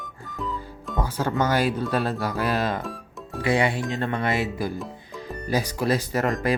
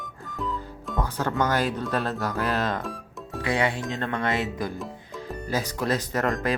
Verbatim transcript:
Napakasarap mga idol talaga, kaya gayahin nyo na mga idol. Less cholesterol pa